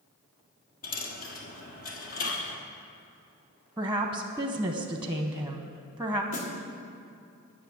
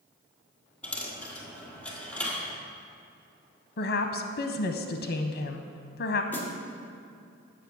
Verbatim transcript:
Perhaps business detained him. Perhaps